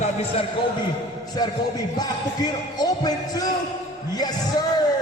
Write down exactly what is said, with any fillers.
Sir Kobe. Sir Kobe back to gear. Open two. Yes, sir.